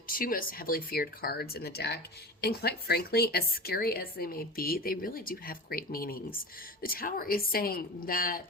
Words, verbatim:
two most heavily feared cards in the deck, and quite frankly, as scary as they may be, they really do have great meanings. The Tower is saying that